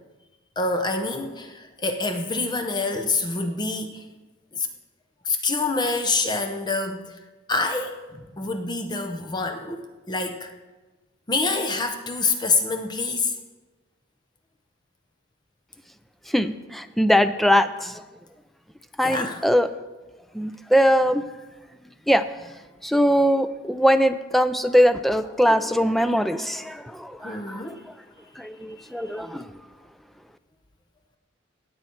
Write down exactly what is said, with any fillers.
Uh, I mean, e- everyone else would be s- squeamish, and um I would be the one like, may I have two specimen, please? That tracks. I Yeah. uh, um yeah. So when it comes to that uh, classroom memories,